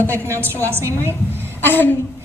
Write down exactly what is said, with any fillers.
if I pronounced her last name right. Um,